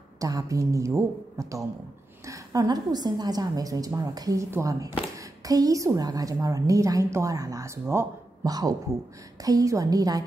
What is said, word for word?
ဒါဘီနီကိုမတော်ဘူးအဲ့တော့နောက်တစ်ခုစဉ်းစားကြမယ်ဆိုရင်ကျမတို့ခရီးသွားမယ်ခရီးဆိုတာကကျမတို့နေတိုင်းသွားတာလားဆိုတော့မဟုတ်ဘူးခရီးဆိုတာနေတိုင်း